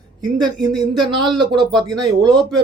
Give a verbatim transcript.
இந்த இந்த நாளில் கூட பார்த்தீங்கன்னா எவ்வளோ பேர்